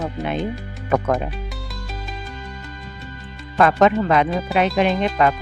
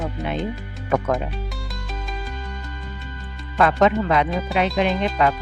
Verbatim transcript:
बनाइए पकौड़ा। पापड़ हम बाद में फ्राई करेंगे। पापड़